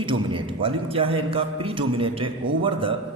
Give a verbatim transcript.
Predominate. Volume क्या है इनका? Predominate over the